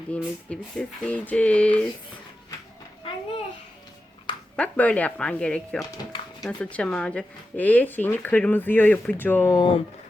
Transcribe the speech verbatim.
Dediğimiz gibi süsleyeceğiz. Anne. Bak böyle yapman gerekiyor. Nasıl çam ağacı. Ve şeyini kırmızıya yapacağım.